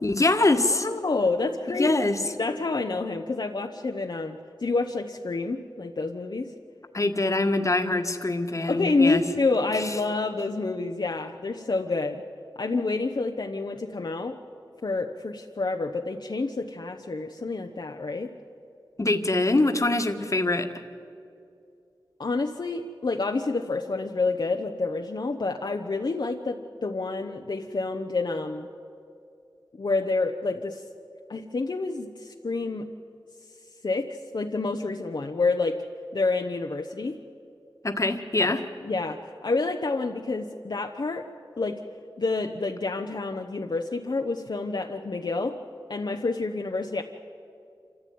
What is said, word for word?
Yes. Oh, that's crazy. Yes. That's how I know him, because I watched him in, um, did you watch, like, Scream? Like, those movies? I did. I'm a diehard Scream fan. Okay, me yes. too. I love those movies. Yeah, they're so good. I've been waiting for, like, that new one to come out for, for forever, but they changed the cast or something like that, right? They did? Which one is your favorite? Honestly, like, obviously the first one is really good, like the original, but I really like the, the one they filmed in, um, where they're, like, this, I think it was Scream six, like the most recent one, where, like, they're in university. Okay, yeah. Yeah, I really like that one because that part, like, the, like, downtown, like, university part was filmed at, like, McGill, and my first year of university,